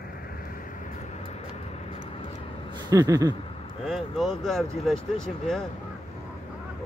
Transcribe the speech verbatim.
He, ne oldu evcilleştin şimdi ya?